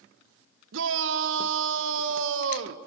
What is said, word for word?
Gol!